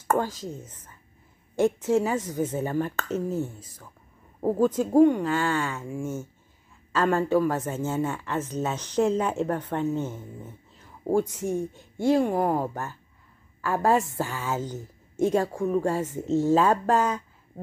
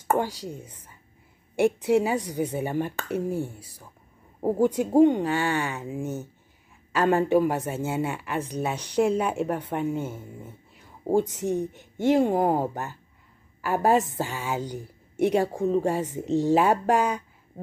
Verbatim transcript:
ukuqwashisa ekutheni asivezele amaqiniso ukuthi kungani amantombazanyana azilahlela ebafaneni, uthi yingoba abazali ikakhulukazi laba